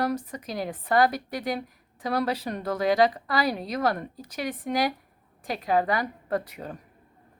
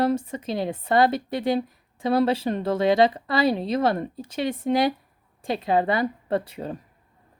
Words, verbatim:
Sık iğneyle sabitledim. Tığımın başını dolayarak aynı yuvanın içerisine tekrardan batıyorum.